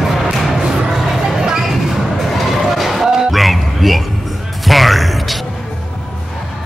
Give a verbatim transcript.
Round one, fight!